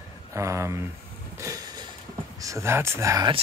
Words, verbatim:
Um, so that's that.